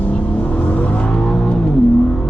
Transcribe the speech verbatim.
(no speech)